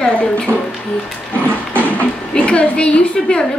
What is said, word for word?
I do too. Because they used to be on